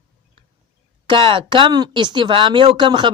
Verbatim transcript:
Ka kam istifhami atau kam khabar?